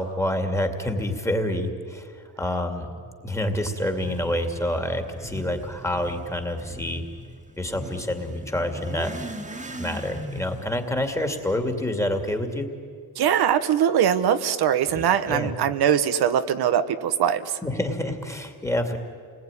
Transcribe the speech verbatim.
why that can be very um, you know disturbing in a way. So I can see like how you kind of see yourself reset and recharge in that matter. You know, can I can I share a story with you? Is that okay with you? Yeah, absolutely. I love stories and that, and I'm Yeah. I'm nosy, so I love to know about people's lives. Yeah, for,